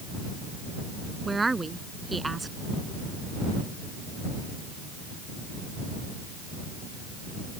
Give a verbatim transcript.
Where are we? He asked.